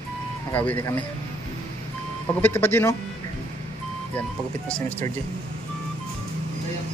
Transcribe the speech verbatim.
Nakawi na kami. Pagupit ka pa, G, no? Yan, pagupit mo si Mister J.